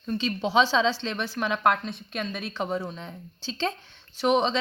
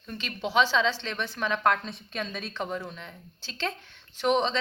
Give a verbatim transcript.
क्योंकि बहुत सारा सिलेबस हमारा पार्टनरशिप के अंदर ही कवर होना है, ठीक है। सो so, अगर